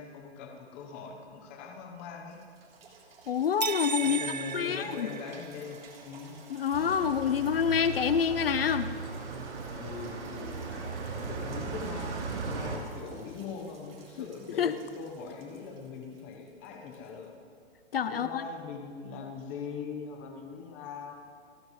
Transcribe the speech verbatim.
Một cặp một câu hỏi cũng khá hoang mang ấy. Ủa mà vụ gì có hoang mang? Ồ, vụ gì có hoang mang kể em nghe coi nào. Câu hỏi nghĩ là mình phải ai cũng trả lời. Trời ơi. Mình làm gì hoặc là mình như là